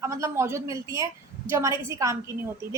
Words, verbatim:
मतलब मौजूद मिलती हैं जो हमारे किसी काम की नहीं होती।